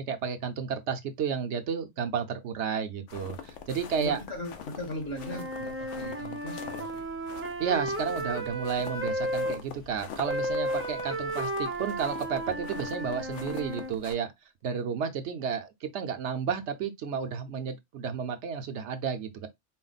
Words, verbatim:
Kayak pakai kantung kertas gitu yang dia tuh gampang terurai gitu. Jadi Kalau kayak kita kan kita kalau belanja nggak pakai amplas apa? Iya, sekarang udah udah mulai membiasakan kayak gitu, Kak. Kalau misalnya pakai kantung plastik pun kalau kepepet itu biasanya bawa sendiri gitu, kayak dari rumah jadi nggak kita nggak nambah tapi cuma udah menye udah memakai yang sudah ada gitu, Kak.